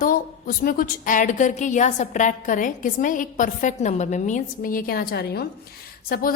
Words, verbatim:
तो उसमें कुछ ऐड करके या सब्ट्रैक्ट करें, किसमें, एक परफेक्ट नंबर में। मीन्स मैं ये कहना चाह रही हूँ, सपोज